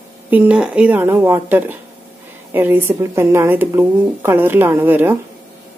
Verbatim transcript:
പിന്നെ ഇതാണ് water erasable പെന്നാണ്. ഇത് ബ്ലൂ കളറിലാണ് വരിക.